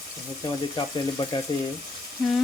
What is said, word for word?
ह्याच्यामध्ये कापलेले बटाटे